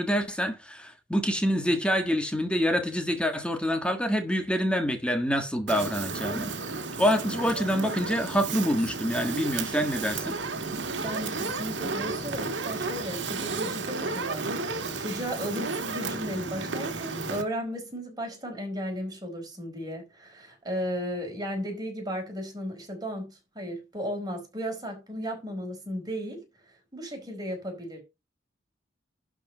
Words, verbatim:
dersen bu kişinin zeka gelişiminde yaratıcı zekası ortadan kalkar. Hep büyüklerinden bekler nasıl davranacağını. O, o açıdan bakınca haklı bulmuştum yani, bilmiyorum sen ne dersin? Ben çocuğa öğretmeni baştan öğrenmesini baştan engellemiş olursun diye. Ee, yani dediği gibi arkadaşının işte don't, hayır bu olmaz, bu yasak, bunu yapmamalısın değil, bu şekilde yapabilir.